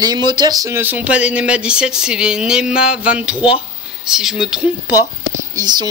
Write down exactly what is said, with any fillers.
Les moteurs, ce ne sont pas des NEMA dix-sept, c'est les NEMA vingt-trois, si je me trompe pas. Ils sont